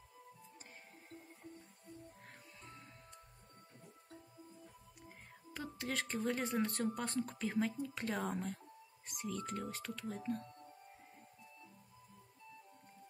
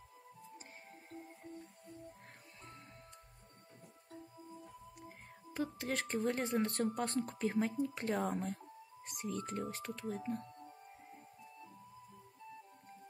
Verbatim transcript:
Тут трішки вилізли на цьому пасунку пігментні плями світлі, ось тут видно.